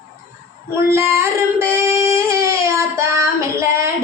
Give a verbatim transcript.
முள்ளரும்பு ஆத்தா மெல்ல